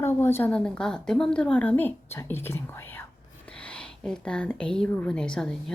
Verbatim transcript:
라고 하지 않았는가? 내 맘대로 하라며? 자, 이렇게 된 거예요. 일단 A 부분에서는요.